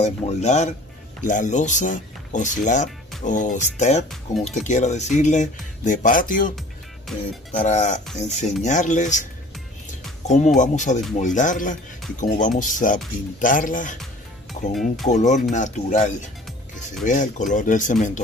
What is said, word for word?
desmoldar la losa o slab o step, como usted quiera decirle, de patio, eh, para enseñarles cómo vamos a desmoldarla y cómo vamos a pintarla con un color natural, que se vea el color del cemento.